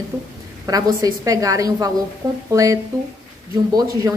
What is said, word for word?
para vocês pegarem o valor completo de um botijão